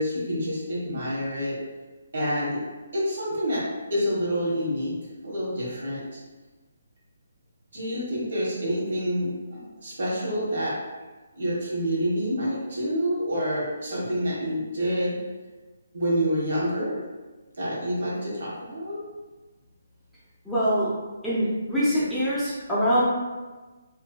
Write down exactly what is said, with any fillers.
you can just admire it. And it's something that is a little unique, a little different. Do you think there's anything special that your community might do, or something that you did when you were younger that you'd like to talk about? Well, in recent years, around